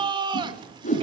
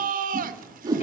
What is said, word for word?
(no speech)